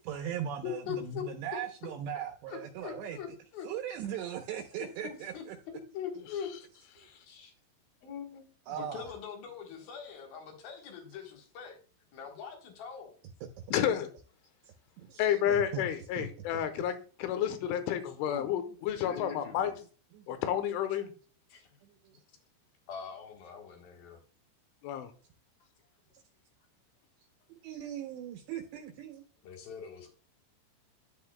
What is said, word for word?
for him on the, the, the national map. Right? Like, wait, who this dude? uh, Killer don't know what you're saying. I'm gonna take it as disrespect. Now watch your tone. Hey man, hey, hey, uh, can I can I listen to that tape of uh, what, what did y'all talking about, Mike or Tony earlier? Uh, I don't know. I wasn't there. No. They said it was